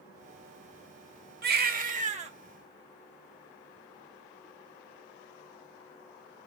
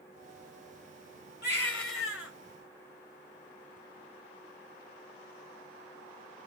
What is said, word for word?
(no speech)